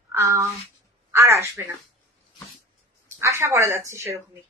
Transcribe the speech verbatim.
আর আসবে না, আশা করা যাচ্ছে সেরকমই।